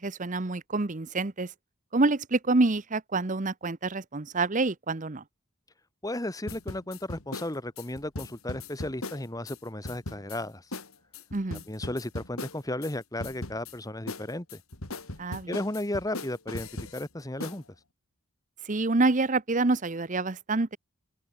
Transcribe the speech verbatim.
Que suenan muy convincentes. ¿Cómo le explico a mi hija cuándo una cuenta es responsable y cuándo no? Puedes decirle que una cuenta responsable recomienda consultar especialistas y no hace promesas exageradas. Ujú. También suele citar fuentes confiables y aclara que cada persona es diferente. Ah, ¿Quieres bien. una guía rápida para identificar estas señales juntas? Sí, una guía rápida nos ayudaría bastante.